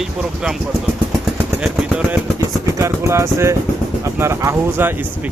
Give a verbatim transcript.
এই প্রোগ্রাম করতো। এর ভিতরের স্পিকারগুলো আছে আপনার আহুজা স্পিকার।